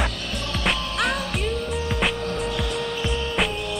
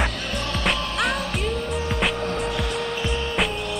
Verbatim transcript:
(no speech)